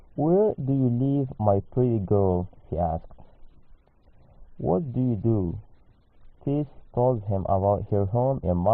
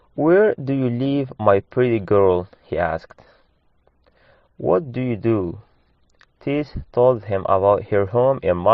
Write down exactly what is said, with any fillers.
Where do you leave my pretty girl? He asked. What do you do? Tess told him about her home in